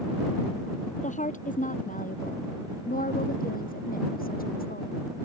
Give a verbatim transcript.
The heart is not malleable, nor will the feelings admit of such control.